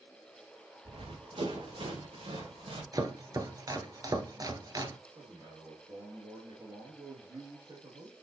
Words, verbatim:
Doesn't matter what form, as long as, as long as you take a vote.